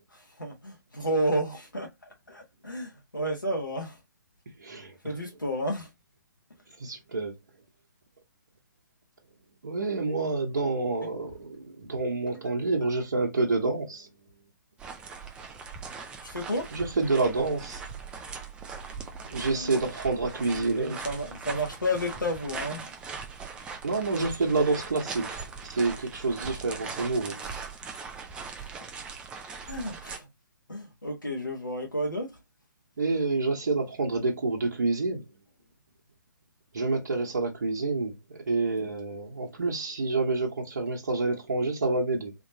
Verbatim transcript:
Oh. Ouais, ça va. Fais du sport, hein. C'est super. Ouais, moi, dans, dans mon temps libre, je fais un peu de danse. Tu fais quoi? Je fais de la danse. J'essaie d'apprendre à cuisiner. Ça, ma- ça marche pas avec ta voix, hein. Non, moi, je fais de la danse classique. C'est quelque chose de différent, c'est nouveau. Ok, je vois. Et quoi d'autre? Et j'essaie d'apprendre des cours de cuisine. Je m'intéresse à la cuisine. Et euh, en plus, si jamais je compte faire mes stages à l'étranger, ça va m'aider.